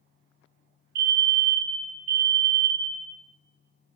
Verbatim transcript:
(no speech)